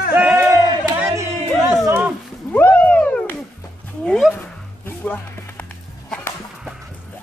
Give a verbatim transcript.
Hey, Danny! Vincent! Wouh! Wouh!